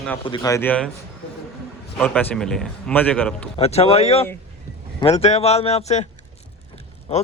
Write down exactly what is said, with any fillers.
आपको दिखाई दिया है और पैसे मिले हैं, मजे कर अब तू। अच्छा भाइयों, मिलते हैं बाद में आपसे।